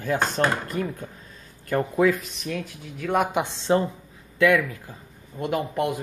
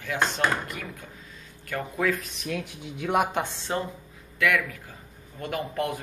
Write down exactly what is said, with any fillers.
reação química, que é o coeficiente de dilatação térmica. Eu vou dar um pause